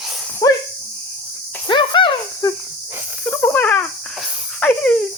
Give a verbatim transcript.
Uy! Sino pumaha? Ay!